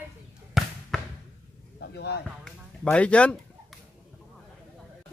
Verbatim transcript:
bảy chín.